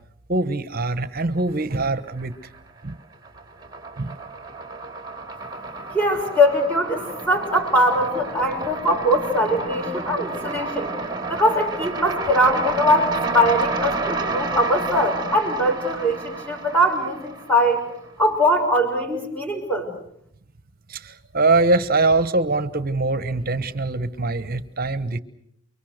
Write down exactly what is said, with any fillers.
who we are and who we are with. Yes, gratitude is such a powerful anchor for both celebration and isolation because it keeps us grounded while inspiring us to improve ourselves and nurture relationships without losing sight of what already is meaningful. Uh, yes, I also want to be more intentional with my uh, time this